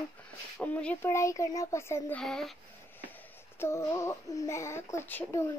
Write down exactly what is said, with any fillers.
और मुझे पढ़ाई करना पसंद है, तो मैं कुछ ढूंढ